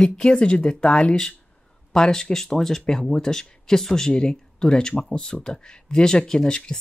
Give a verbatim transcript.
riqueza de detalhes para as questões e as perguntas que surgirem durante uma consulta. Veja aqui na descrição